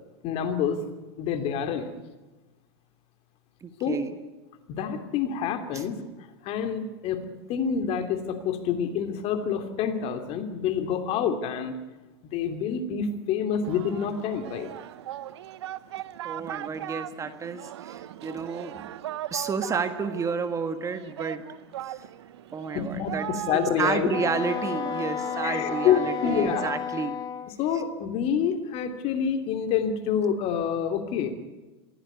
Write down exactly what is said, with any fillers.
numbers that they aren't. Okay. So that thing happens, and a thing that is supposed to be in the circle of ten thousand will go out and they will be famous within no time, right? Oh my god, yes, that is, you know, so sad to hear about it, but oh my god, That's the that's the sad sad reality. reality. Yes, sad reality, Yeah. exactly. So we actually intend to, uh, okay,